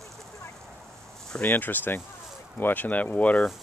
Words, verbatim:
Pretty interesting watching that water